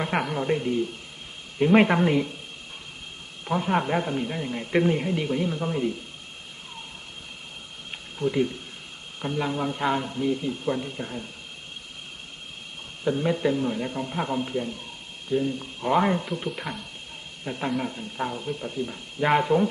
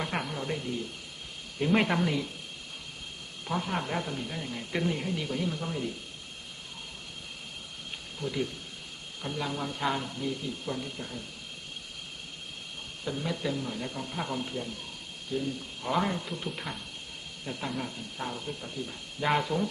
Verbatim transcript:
ทราบของเราได้ดีถึงไม่ตำหนิเพราะทราบแล้วตำหนิได้ยังไงตำหนิให้ดีกว่านี้มันก็ไม่ดีผู้ที่กำลังวังชามีที่ควรที่จะให้เป็นเม็ดเต็มหน่วยในความภาคความเพียรจึงขอให้ทุกๆท่านจะตั้งหน้าตั้งตาเพื่อปฏิบัติอย่าสง